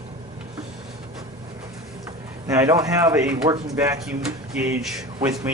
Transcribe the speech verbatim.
Now I don't have a working vacuum gauge with me.